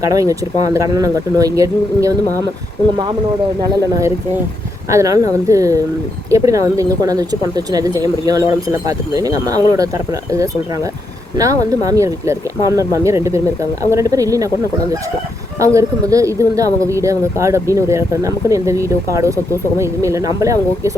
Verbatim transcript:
கடை வாங்கி வச்சுருக்கோம், அந்த கடனை நான் கட்டணும், இங்கே இங்கே வந்து மாமன் உங்கள் மாமனோட நிலையில் நான் இருக்கேன், அதனால் நான் வந்து எப்படி நான் வந்து இங்கே கொண்டாந்து வச்சு பணத்தை வச்சு நான் எதுவும் செய்ய முடியும், இல்லை உடம்பு எல்லாம் பார்த்துக்க முடியும், எங்கள் அம்மா அவங்களோட தரப்பில் இதை சொல்கிறாங்க. நான் வந்து மாமியார் வீட்டில் இருக்கேன், மாமனார் மாமியார் ரெண்டு பேருமே இருக்காங்க. அவங்க ரெண்டு பேரும் இல்லைனா கூட நான் கொண்டாந்து வச்சுக்கலாம். அவங்க இருக்கும்போது இது வந்து அவங்க வீடு அவங்க காடு அப்படின்னு ஒரு இறக்குறது, நமக்குன்னு எந்த வீடோ காடோ சொத்தோ சுகமோ எதுவுமே இல்லை. நம்மளே அவங்க ஓகே